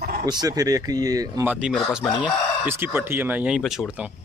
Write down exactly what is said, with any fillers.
उससे फिर एक ये मादी मेरे पास बनी है, इसकी पट्टी है मैं यहीं पे छोड़ता हूँ।